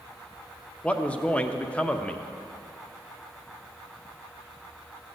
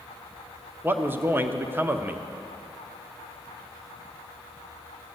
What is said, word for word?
What was going to become of me?